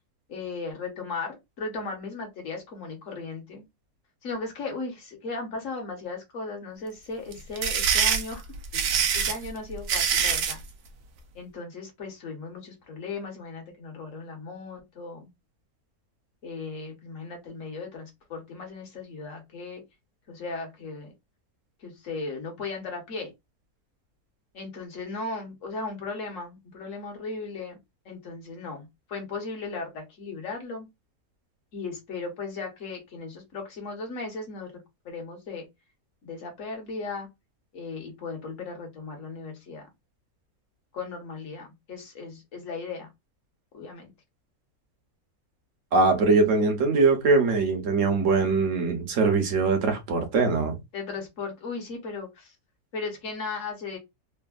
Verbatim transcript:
eh, retomar, retomar mis materias común y corriente. Sino que es que, uy, es que han pasado demasiadas cosas, no sé, este, este, este año, este año no ha sido fácil, la verdad. Entonces, pues tuvimos muchos problemas, imagínate que nos robaron la moto, eh, pues, imagínate el medio de transporte y más en esta ciudad que, que, o sea, que, que usted no podía andar a pie. Entonces, no, o sea, un problema, un problema horrible. Entonces, no, fue imposible, la verdad, equilibrarlo. Y espero pues ya que, que en estos próximos dos meses nos recuperemos de, de esa pérdida eh, y poder volver a retomar la universidad con normalidad. Es, es, es la idea, obviamente. Ah, pero yo tenía entendido que Medellín tenía un buen servicio de transporte, ¿no? De transporte, uy, sí, pero, pero es que nada, hace